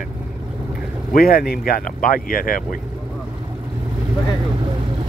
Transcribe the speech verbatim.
We hadn't even gotten a bite yet, have we?